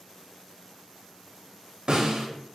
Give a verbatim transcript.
(no speech)